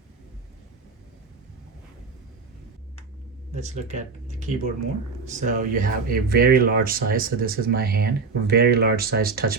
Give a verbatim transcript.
Let's look at the keyboard more. So you have a very large size. So this is my hand, very large size touch